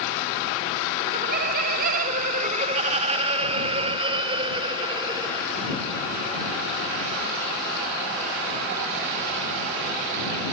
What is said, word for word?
(no speech)